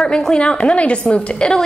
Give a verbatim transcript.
apartment clean out, and then I just moved to Italy